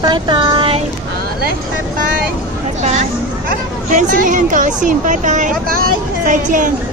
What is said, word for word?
拜拜。好嘞，拜拜，拜拜。啊，认识你很高兴，拜拜，拜拜，再见。